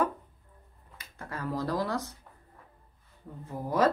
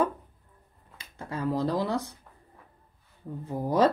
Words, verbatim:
Такая мода у нас. Вот.